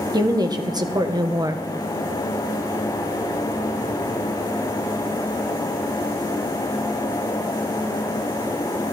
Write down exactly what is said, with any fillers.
Human nature could support no more.